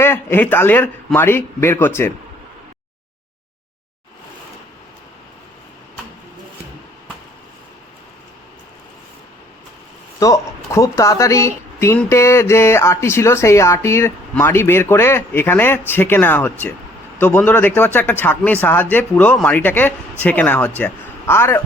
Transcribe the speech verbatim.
এই তালের মাড়ি বের করছে। তো খুব তাড়াতাড়ি তিনটে যে আটি ছিল সেই আটির মাড়ি বের করে এখানে ছেঁকে নেওয়া হচ্ছে। তো বন্ধুরা দেখতে পাচ্ছ একটা ছাঁকনির সাহায্যে পুরো মাড়িটাকে ছেঁকে নেওয়া হচ্ছে। আর